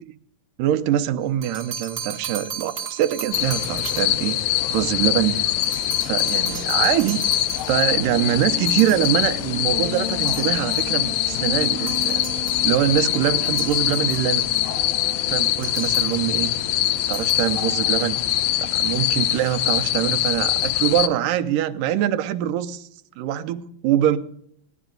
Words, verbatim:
انا قلت مثلا امي عملت، لا ما بتعرفش سر كده تلاقيها ما بتعرفش تعمل ايه، رز بلبن. فيعني عادي. فلما ناس كتيره، لما انا الموضوع ده لفت انتباهي على فكره في السنه دي، اللي هو الناس كلها بتحب الرز بلبن الا انا. فاهم؟ قلت مثلا امي ايه ما بتعرفش تعمل رز بلبن، ممكن تلاقيها ما بتعرفش تعمله، فانا اكله بره عادي يعني، مع ان انا بحب الرز لوحده وب...